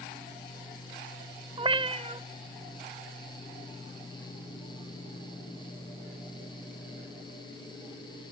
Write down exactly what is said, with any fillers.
(no speech)